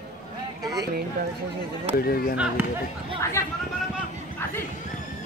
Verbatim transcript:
video game